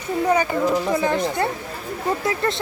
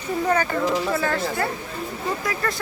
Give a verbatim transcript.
সুন্দর একটা লুক চলে আসছে প্রত্যেকটা